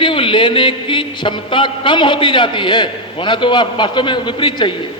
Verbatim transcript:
लेने की क्षमता कम होती जाती है, होना तो वास्तव में विपरीत चाहिए।